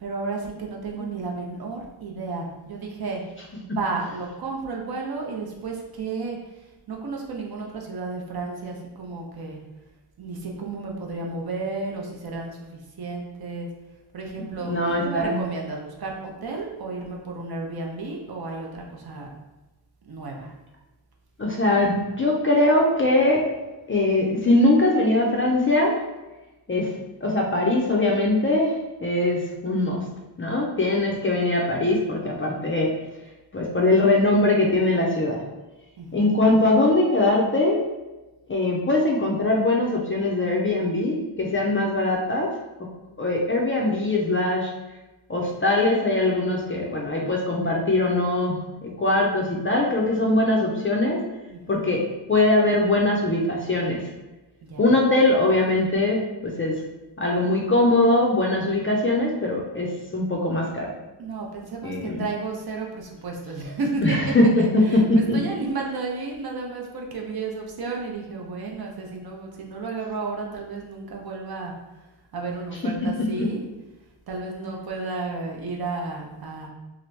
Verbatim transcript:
pero ahora sí que no tengo ni la menor idea. Yo dije, va, lo compro el vuelo y después que no conozco ninguna otra ciudad de Francia, así como que ni sé cómo me podría mover o si serán suficientes. Por ejemplo, No, ¿qué me claro. recomiendas? ¿Buscar hotel o irme por un Airbnb o hay otra cosa nueva? O sea, yo creo que eh, si nunca has venido a Francia, es, o sea, París obviamente es un must, ¿no? Tienes que venir a París porque aparte, pues por el renombre que tiene la ciudad. En Ujú. cuanto a dónde quedarte, eh, puedes encontrar buenas opciones de Airbnb que sean más baratas. O, o Airbnb slash hostales, hay algunos que, bueno, ahí puedes compartir o no eh, cuartos y tal. Creo que son buenas opciones Ujú. porque puede haber buenas ubicaciones. Un Ya. hotel, obviamente, pues es algo muy cómodo, buenas ubicaciones, pero es un poco más caro. No, pensemos que Eh, traigo cero presupuesto. Me estoy animando a ir nada más porque vi esa opción y dije, bueno, o sea, si no, si no lo agarro ahora, tal vez nunca vuelva a ver una oferta así. Tal vez no pueda ir a, a